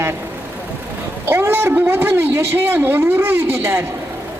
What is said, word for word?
Onlar bu vatanı yaşayan onuruydular.